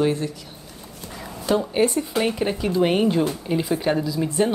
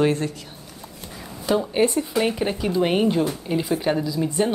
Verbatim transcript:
Aqui. Então, esse flanker aqui do Angel, ele foi criado em dois mil e dezenove.